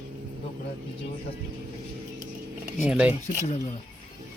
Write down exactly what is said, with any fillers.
डोकरा ती जेवत असतो.